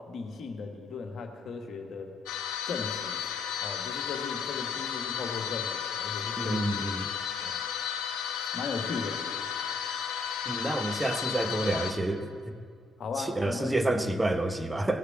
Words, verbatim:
理性的理论和科学的证实，哦，就是这是这个技术是透过证明，而且是可以，蛮有趣的。嗯，那我们下次再多聊一些，好啊，呃，世界上奇怪的东西吧。